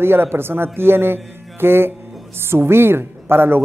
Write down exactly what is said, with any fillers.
día la persona tiene que subir para lograr